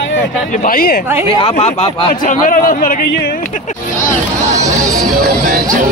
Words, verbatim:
ये भाई है? भाई आप आप आप अच्छा मेरा नाम लग गई है।